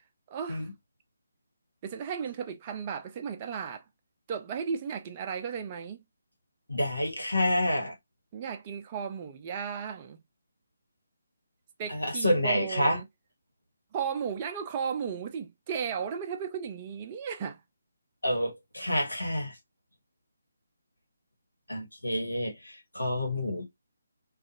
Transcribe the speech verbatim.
โอ้เดี๋ยวฉันจะให้เงินเธออีกพันบาทไปซื้อมาที่ตลาดจดไว้ให้ดีฉันอยากกินอะไรเข้าใจไหมได้ค่ะฉันอยากกินคอหมูย่างสเต็กเอ่อทีโบส่วนไหนคะนคอหมูย่างก็คอหมูสิแจ๋วทำไมเธอเป็นคนอย่างนี้เนี่ยเออค่ะค่ะโอเคคอหมู